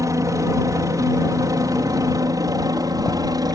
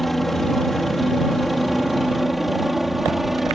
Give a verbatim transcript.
(no speech)